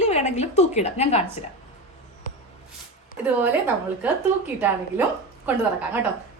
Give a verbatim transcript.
വേണമെങ്കിലും തൂക്കിയിടാം, ഞാൻ കാണിച്ചുതരാം. ഇതുപോലെ നമ്മൾക്ക് തൂക്കിയിട്ടാണെങ്കിലും കൊണ്ടു നടക്കാം കേട്ടോ.